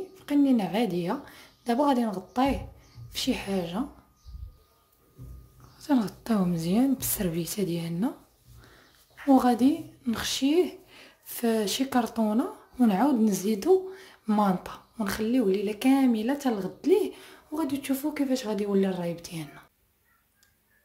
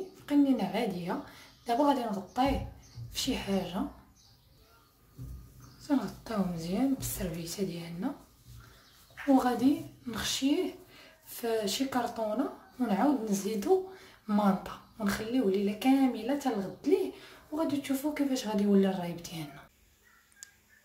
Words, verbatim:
قنينه عاديه. دابا غادي نغطيه فشي حاجه، تنغطيوه مزيان بالسيرفيته ديالنا وغادي نخشيه في شي كرطونه ونعاود نزيدو مانطا ونخليوه ليله كامله حتى الغد ليه، وغادي تشوفوا كيفاش غادي يولي الرايب ديالنا.